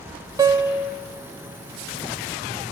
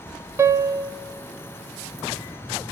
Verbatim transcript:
(no speech)